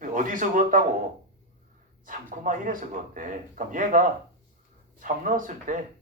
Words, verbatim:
어디서 그었다고? 삼 콤마 일에서 그었대. 그럼 얘가 삼 넣었을 때